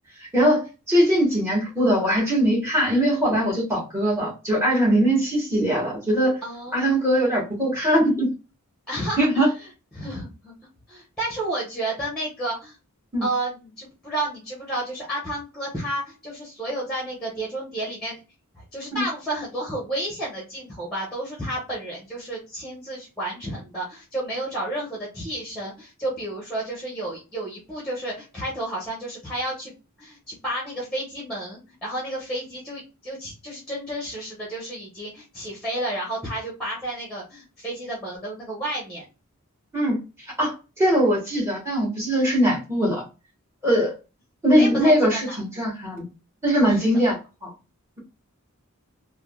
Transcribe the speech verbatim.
然后最近几年出的我还真没看，因为后来我就倒戈了，就爱上零零七系列了，觉得阿汤哦，哥有点不够看。但是我觉得那个，嗯呃，就不知道你知不知道，就是阿汤哥他就是所有在那个《碟中谍》里面，就是大嗯部分很多很危险的镜头吧，都是他本人就是亲自去完成的，就没有找任何的替身。就比如说，就是有有一部就是开头好像就是他要去。去扒那个飞机门，然后那个飞机就就起就是真真实实的，就是已经起飞了，然后他就扒在那个飞机的门的那个外面。嗯啊，这个我记得，但我不记得是哪部了。呃，那我也不太那个记得了。是挺震撼的，那是蛮经典的哈。